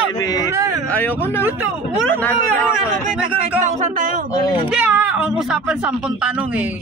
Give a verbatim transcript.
Ayoko na. Wala na. Nagkakautasan tayo. Hindi ah, usapan sampung tanong eh.